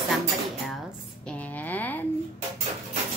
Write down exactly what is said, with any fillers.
somebody else, and